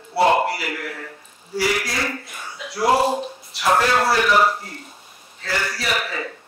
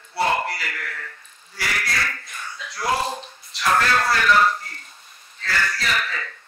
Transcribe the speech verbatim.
वो आप किए गए हैं, लेकिन जो छपे हुए लफ्ज की हैसियत है